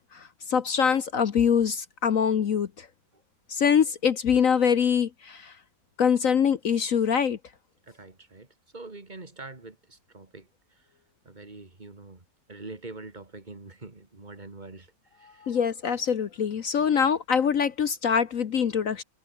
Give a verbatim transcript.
substance abuse among youth, since it's been a very concerning issue, right? Right, right. So we can start with this topic, a very, you know, relatable topic in the modern world. Yes, absolutely. So now I would like to start with the introduction.